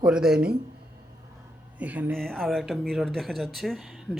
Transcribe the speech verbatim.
করে দেয়নি। এখানে আরও একটা মিরর দেখা যাচ্ছে।